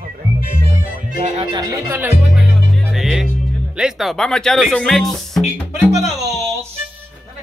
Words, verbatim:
A Carlitos le gustan los chiles. Sí. Listo, vamos a echarnos un mix. Y preparados.